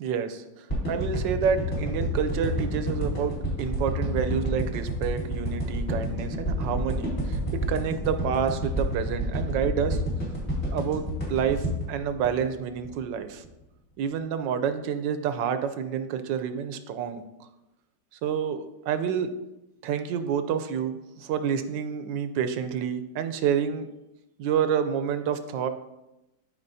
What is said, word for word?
Yes, I will say that Indian culture teaches us about important values like respect, unity, kindness, and harmony. It connects the past with the present and guide us about life and a balanced, meaningful life. Even the modern changes, the heart of Indian culture remains strong. So I will thank you both of you for listening me patiently and sharing your uh, moment of thought.